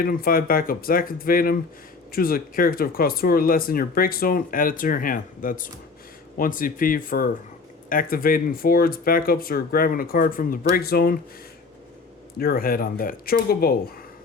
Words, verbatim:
five backups. Activate them. Choose a character of cost two or less in your break zone. Add it to your hand. That's one C P for activating forwards, backups, or grabbing a card from the break zone. You're ahead on that. Chocobo.